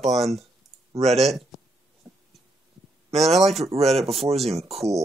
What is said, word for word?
on Reddit. Man, I liked Reddit before it was even cool.